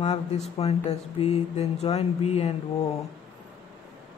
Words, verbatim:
Mark this point as B, then join B and O.